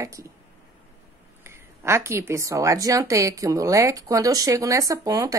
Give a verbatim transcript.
Aqui. Aqui, pessoal, adiantei aqui o meu leque. Quando eu chego nessa ponta,